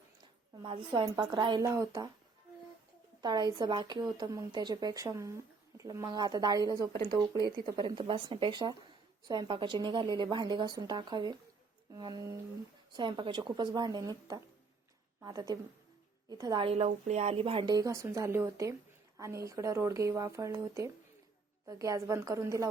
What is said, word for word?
माझा स्वयंपाक राहिला होता, तळायचं बाकी होतं. मग त्याच्यापेक्षा म्हटलं मग आता डाळीला जोपर्यंत उकळी येते तोपर्यंत बसण्यापेक्षा स्वयंपाकाचे निघालेले भांडे घासून टाकावे. आणि स्वयंपाकाचे खूपच भांडे निघतात. मग आता ते इथं डाळीला उकळी आली, भांडेही घासून झाले होते आणि इकडं रोडगे वाफळले होते. तर गॅस बंद करून दिला